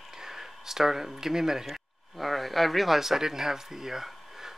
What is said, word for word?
start. Give me a minute here. Alright, I realized I didn't have the uh,